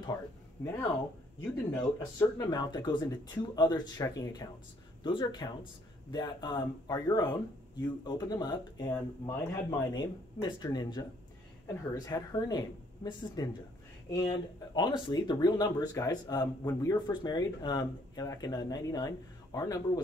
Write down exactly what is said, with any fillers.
part. Now you denote a certain amount that goes into two other checking accounts. Those are accounts that um, are your own. You open them up, and mine had my name, Mister Ninja, and hers had her name, Missus Ninja. And honestly, the real numbers, guys, um, when we were first married um, back in uh, ninety-nine, our number was